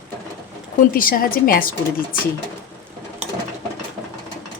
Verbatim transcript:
খুন্তির সাহায্যে ম্যাশ করে দিচ্ছি।